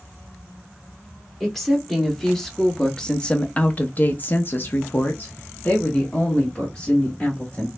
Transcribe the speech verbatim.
Excepting a few school books and some out-of-date census reports, they were the only books in the Appleton